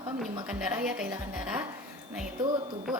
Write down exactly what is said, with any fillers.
apa menyumbangkan darah ya, kehilangan darah. Nah itu tubuh